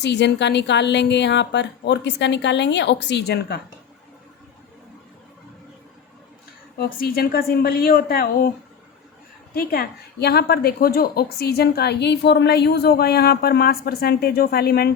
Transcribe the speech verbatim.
Oxygen का निकाल लेंगे यहाँ पर, और किसका निकालेंगे? ऑक्सीजन का। ऑक्सीजन का सिंबल ये होता है ओ, ठीक है। यहाँ पर देखो जो ऑक्सीजन का यही फॉर्मूला यूज़ होगा यहाँ पर, मास परसेंटेज ऑफ एलिमेंट,